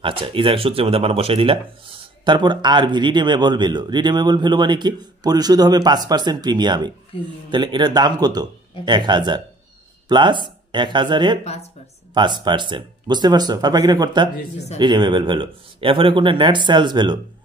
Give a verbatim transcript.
আচ্ছা এই জায়গায় সূত্রের মধ্যে আমরা বসাই দিলাম। তারপর RV redeemable value, redeemable value মানে কি পরিশোধ হবে পাঁচ পার্সেন্ট প্রিমিয়ামে, তাহলে এটার দাম কত এক হাজার প্লাস এক হাজারের পাঁচ পার্সেন্ট, বুঝতে পারছো? পারবা কিনা করতে রিডিমেবল ভ্যালু। এরপরে কোনটা নেট সেলস ভ্যালু,